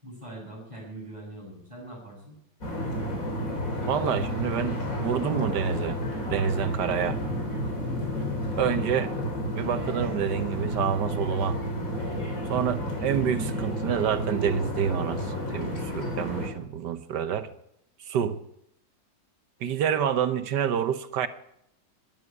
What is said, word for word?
Bu sayede abi kendimi güvenliğe alıyorum. Sen ne yaparsın? Vallahi şimdi ben vurdum mu denize, denizden karaya. Önce bir bakınırım dediğin gibi sağıma soluma. Sonra en büyük sıkıntı ne? Zaten denizdeyim anasını satayım. Sürüklenmişim uzun süreler. Su. Bir giderim adanın içine doğru su kay